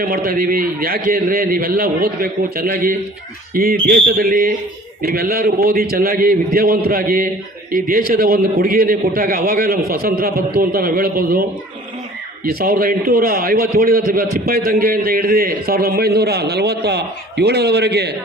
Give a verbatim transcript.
ಮಾಡ್ತಾ ಇದ್ದೀವಿ. ಯಾಕೆ ಅಂದರೆ ನೀವೆಲ್ಲ ಓದಬೇಕು ಚೆನ್ನಾಗಿ. ಈ ದೇಶದಲ್ಲಿ ನೀವೆಲ್ಲರೂ ಓದಿ ಚೆನ್ನಾಗಿ ವಿದ್ಯಾವಂತರಾಗಿ ಈ ದೇಶದ ಒಂದು ಕೊಡುಗೆಯನ್ನು ಕೊಟ್ಟಾಗ ಅವಾಗ ನಮ್ಮ ಸ್ವಾತಂತ್ರ್ಯ ಬಂತು ಅಂತ ನಾವು ಹೇಳ್ಬೋದು. ಈ ಸಾವಿರದ ಎಂಟುನೂರ ಐವತ್ತೇಳರ ಸಿಪಾಯಿ ದಂಗೆ ಅಂತ ಹಿಡಿದು ಸಾವಿರದ ಒಂಬೈನೂರ ನಲವತ್ತ ಏಳರವರೆಗೆ